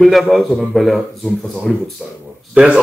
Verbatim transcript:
Cool der war, sondern weil er so ein krasser Hollywood-Star geworden ist. Der ist